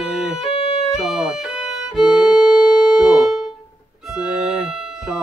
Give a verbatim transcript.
سه چهار یک دو سه